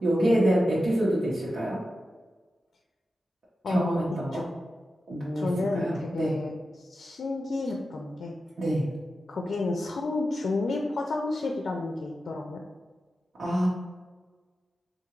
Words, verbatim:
여기에 대한 에피소드도 있을까요? 어 경험했던 있죠. 거? 뭐 저는 있을까요? 네. 되게 신기했던 게 네. 거긴 성 중립 화장실이라는 게 있더라고요. 아